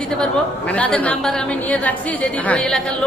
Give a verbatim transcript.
দিতে পারবো, তাদের নাম্বার আমি নিয়ে রাখছি, যদি ওই এলাকার